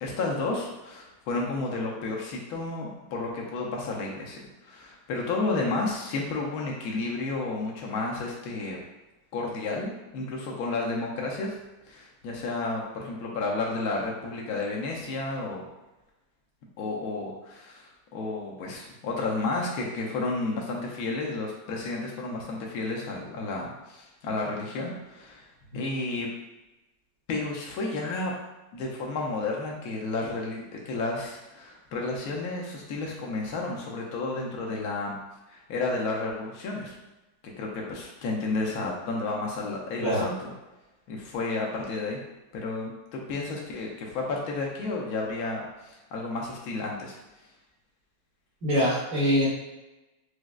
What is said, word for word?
Estas dos fueron como de lo peorcito por lo que pudo pasar la iglesia. Pero todo lo demás, siempre hubo un equilibrio mucho más este, cordial, incluso con las democracias, ya sea, por ejemplo, para hablar de la República de Venecia o, o, o, o pues, otras más que, que fueron bastante fieles, los presidentes fueron bastante fieles a, a, la, a la religión. Y, pero fue ya de forma moderna que las, que las relaciones hostiles comenzaron, sobre todo dentro de la era de las revoluciones, que creo que pues ya entiendes a dónde va más el asunto, y fue a partir de ahí. Pero ¿tú piensas que, que fue a partir de aquí o ya había algo más hostil antes? Mira, eh,